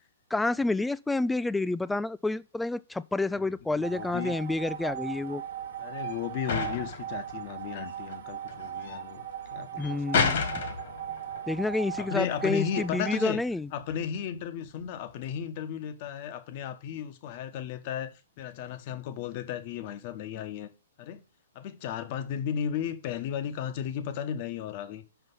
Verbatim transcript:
कहाँ से मिली है इसको एमबीए की डिग्री? बताना, कोई पता नहीं, कोई छप्पर जैसा कोई तो कॉलेज है, कहाँ से एमबीए करके आ गई है वो। अरे वो भी होगी उसकी चाची मामी आंटी अंकल कुछ होगी यार, वो क्या बोलूं हम्म उसको। देखना कहीं इसी के अपने साथ अपने कहीं ही इसकी पता है बीवी तो तुझे, नहीं। अपने ही इंटरव्यू सुनना, अपने ही इंटरव्यू लेता है, अपने आप ही उसको हायर कर लेता है, फिर अचानक से हमको बोल देता है कि ये भाई साहब नहीं आई है। अरे अभी चार पांच दिन भी नहीं हुई, पहली वाली कहाँ चली गई पता नहीं, नहीं और आ गई।